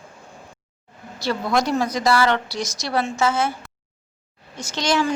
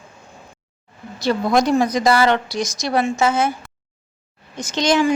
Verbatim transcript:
जो बहुत ही मज़ेदार और टेस्टी बनता है। इसके लिए हम